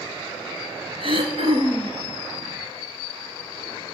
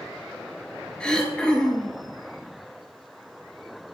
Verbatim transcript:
(no speech)